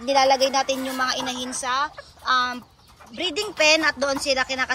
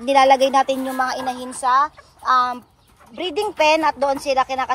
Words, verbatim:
nilalagay natin yung mga inahin sa um, breeding pen at doon sila kinaka